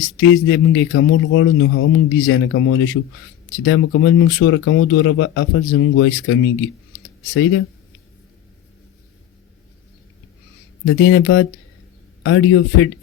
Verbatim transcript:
سټیج دی موږ یې کمول غواړو نو هغه موږ دې ځای نه کمولی شو چې دا مکمل موږ څومره کمو دومره به افل زموږ وایس کمیږي. صحیح ده. د دې نه بعد اډیو فیډ